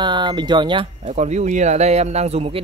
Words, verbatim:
bình thường nhá. Đấy, còn ví dụ như là đây em đang dùng một cái